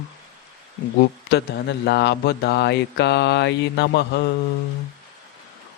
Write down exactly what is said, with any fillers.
गुप्तधन लाभदायकाय नमः।